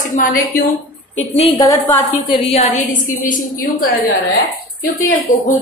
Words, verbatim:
मान रहे क्यों? इतनी गलत बात क्यों करी जा रही है, डिस्क्रिमिनेशन क्यों करा जा रहा है? क्योंकि अल्कोहल